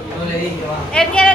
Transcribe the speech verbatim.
No le dije, va. Él quiere